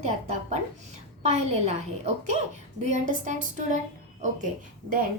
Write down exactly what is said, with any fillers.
ते आता आपण पाहिलेलं आहे. Okay, do you understand student? Okay, then